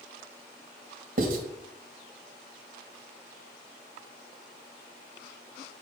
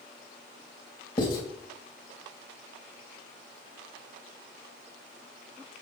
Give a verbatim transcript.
(no speech)